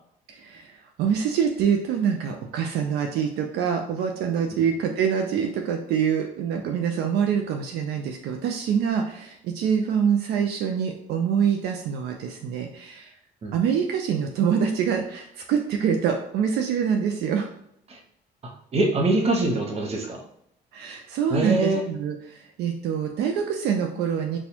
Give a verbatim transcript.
お味噌汁っていうと、なんかお母さんの味とか、おばあちゃんの味、家庭の味とかっていう、なんか皆さん思われるかもしれないんですけど、私が一番最初に思い出すのはですね、アメうん。リカ人の友達が作ってくれたお味噌汁なんですよ。あ、え、アメリカ人のお友達ですか？そうなんです。へえ。えっと、大学生の頃に